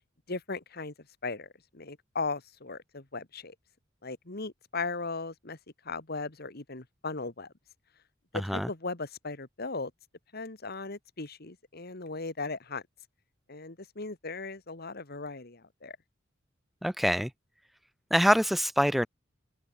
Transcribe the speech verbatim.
Different kinds of spiders make all sorts of web shapes, like neat spirals, messy cobwebs, or even funnel webs. The type Uh-huh. of web a spider builds depends on its species and the way that it hunts. And this means there is a lot of variety out there. Okay. Now, how does a spider